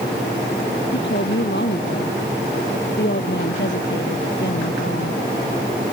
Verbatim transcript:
Okay, we won. The old man hesitated.